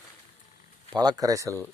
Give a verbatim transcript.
பழக்கரைசல்